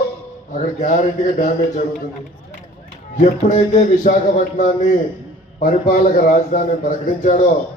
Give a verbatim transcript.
అక్కడ గ్యారెంటీగా డ్యామేజ్ జరుగుతుంది. ఎప్పుడైతే విశాఖపట్నాన్ని పరిపాలక రాజధాని ప్రకటించాడో